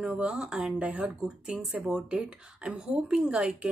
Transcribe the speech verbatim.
over and I heard good things about it. I'm hoping I can